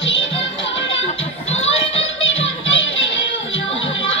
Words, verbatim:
జీవం కూడా కోరుతుంది ముత్తైదేరులోన